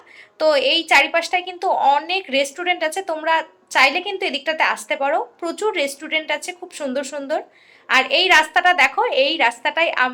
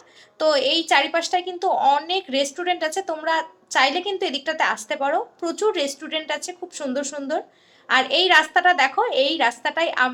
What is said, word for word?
তো এই চারিপাশটায় কিন্তু অনেক রেস্টুরেন্ট আছে, তোমরা চাইলে কিন্তু এদিকটাতে আসতে পারো, প্রচুর রেস্টুরেন্ট আছে খুব সুন্দর সুন্দর। আর এই রাস্তাটা দেখো, এই রাস্তাটাই